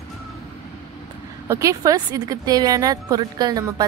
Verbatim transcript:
okay, first இதுக்கு தேவையான பொருட்கள் நம்ம